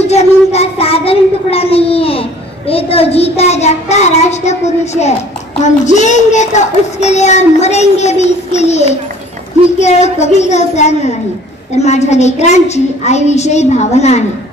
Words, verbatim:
जमीन का साधारण टुकड़ा नहीं है, ये तो जीता जागता राष्ट्र पुरुष है। हम जिएंगे तो उसके लिए और मरेंगे भी इसके लिए, ठीक है, कभी गलत नहीं। तर माझ्या लेकरांची आईविषयी भावना आहे।